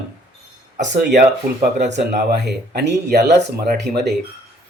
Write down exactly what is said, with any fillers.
असं या फुलपाखराचं नाव आहे आणि यालाच मराठीमध्ये